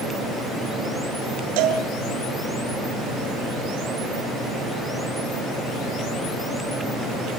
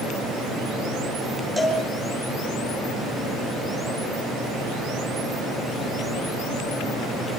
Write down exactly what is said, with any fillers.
(no speech)